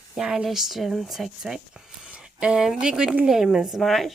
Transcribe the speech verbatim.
yerleştirelim tek tek. Ee, Vigodilerimiz var.